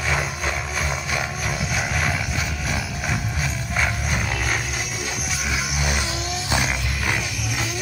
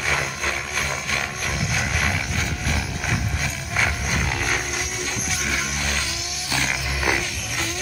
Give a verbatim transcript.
(no speech)